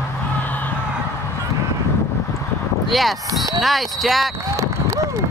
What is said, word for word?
Yes, nice, Jack.